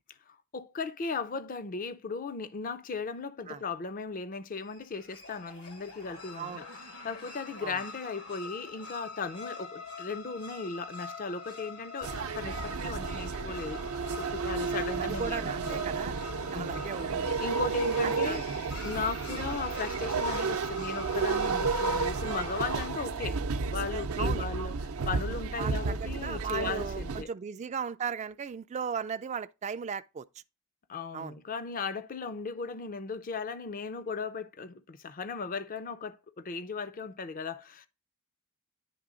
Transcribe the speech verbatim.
ఒక్కరికే అవ్వొద్దండి. ఇప్పుడు నే నాకు చేయడంలో పెద్ద ఆ! ప్రాబ్లమ్ ఏం లేదు. నేను చేయమంటే చేసేస్తాను అందరికి కలిపి వంట. అవును. కాకపోతే అది అవును. గ్రాంటెడ్ అయిపోయి ఇంకా తను ఒక రెండు ఉన్నాయి ఇలా నష్టాలు. ఒకటేంటంటే తను ఎప్పటికి వంట నేర్చుకోలేదు. ఒక్కసారి సడెన్‌గా అది కూడా అంతే నేర్చుకోవడం. కదా! అలాగే ఉండాలి. ఇంకోటేంటంటే అది నాకు కూడా ఫ్రస్ట్రేషన్ అనేదొస్తది. నేనొక్కదాన్నే ఎందుకు చేయాలి? ఇప్పుడు మగవాళ్ళంటే ఓకే. వాళ్ళకి అవును. వాళ్ళు పనులుంటాయి వాళ్ళకి కాబట్టి తగ్గట్టుగా వాళ్ళు చేయాల్సిందే. కొంచెం బిజీగా ఉంటారు గనక ఇంట్లో అన్నది వాళ్ళకి టైం లేకపోవచ్చు. అవును. అవును. కానీ ఆడపిల్ల ఉండి గూడా నేనెందుకు చేయాలని నేను గొడవ పెట్ ఇప్పుడు సహనం ఎవరికైనా ఒక రేంజ్ వరకే ఉంటది గదా!